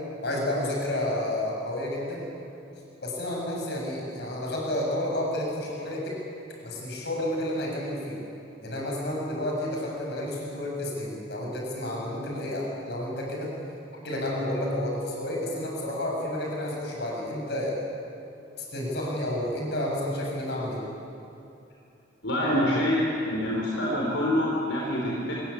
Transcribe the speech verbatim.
عايز بقى مذاكره قويه جدا. بس انا عن نفسي يعني يعني انا دخلت طبعا اه ابتديت اخش في مجال التك، بس مش هو المجال اللي انا هكمل فيه. يعني انا مثلا دلوقتي دخلت مجال السوفت وير تيستنج، لو انت تسمع عنه ممكن ايه، لو انت كده احكي لك عنه واقول لك هو تخصصه ايه. بس انا بصراحه في مجال تاني عايز اخش بعديه. انت تستنصحني او انت مثلا شايف ان انا اعمل ايه؟ والله انا شايف ان المستقبل كله ناحيه التك